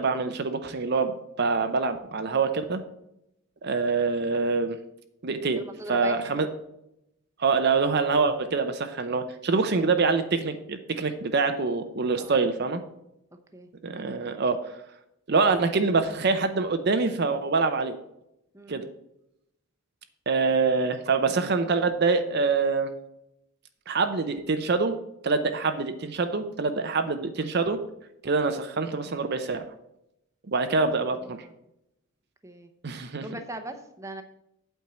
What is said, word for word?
بعمل شادو بوكسنج اللي هو ب- بلعب على الهوا كده آه، دقيقتين المفروض الرايت فخمس اه لا لو على الهوا كده بسخن اللي هو شادو بوكسنج ده بيعلي التكنيك التكنيك بتاعك و- والستايل فاهمه اوكي اه آه. اللي هو انا كأني بتخيل حد قدامي فبلعب عليه مم. كده آه، فبسخن ثلاث دقايق آه، حبل دقيقتين شادو ثلاث دقايق حبل دقيقتين شادو ثلاث دقايق حبل دقيقتين شادو كده انا سخنت مثلا ربع ساعة وبعد كده ابدا بقى اتمرن اوكي ربع ساعة بس ده انا